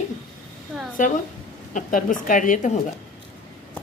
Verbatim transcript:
सब अब तरबूज काट दिए तो होगा।